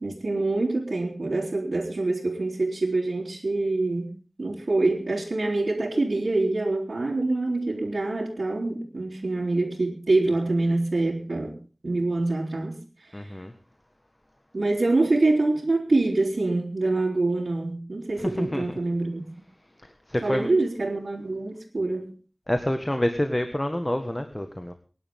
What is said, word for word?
Mas tem muito tempo. Dessa, dessa última vez que eu fui em Setiba, a gente não foi. Acho que a minha amiga até queria ir. Ela falou, ah, vamos lá naquele lugar e tal. Enfim, uma amiga que teve lá também nessa época, mil anos atrás. Uhum. Mas eu não fiquei tanto na pilha, assim, da lagoa, não. Não sei se eu tenho tanta lembrança. Você Só lembro foi. disso, que era uma lagoa escura. Essa última vez você veio pro ano novo, né? Pelo caminho.